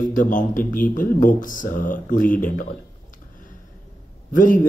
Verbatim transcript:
the mountain people books uh, to read and all. Very, very